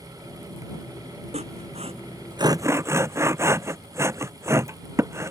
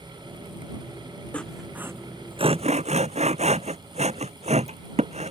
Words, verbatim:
(no speech)